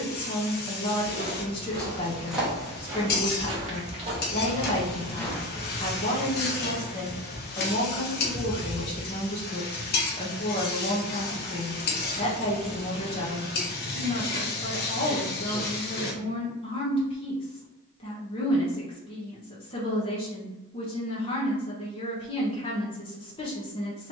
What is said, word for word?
tongue and lard it in strips of bacon. Sprinkle with paprika. Lay in a baking pan. Add one onion sliced thin, a more cup of water in which the tongue was cooked, and pour over one pint of cream. Let bake in a moderate oven. Pinocchio had always grown into a born-armed piece. That ruinous expedient of civilization, which in the harness of the European cabinets is suspicious in itself.